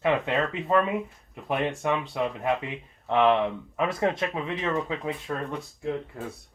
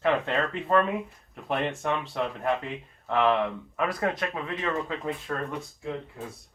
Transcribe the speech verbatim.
kind of therapy for me to play it some, so I've been happy. Um, I'm just going to check my video real quick, make sure it looks good, because